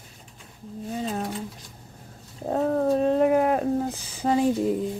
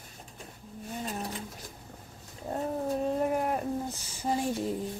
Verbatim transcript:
You know, oh, look at that in the sunny view.